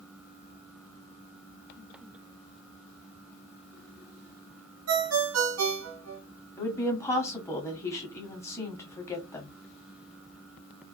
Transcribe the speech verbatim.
It would be impossible that he should even seem to forget them.